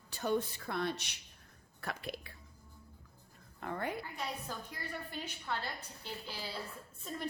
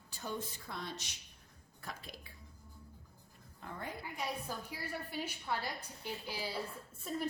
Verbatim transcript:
Toast Crunch cupcake. All right. All right, guys, so here's our finished product. It is cinnamon